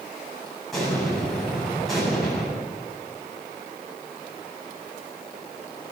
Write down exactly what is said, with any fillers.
(no speech)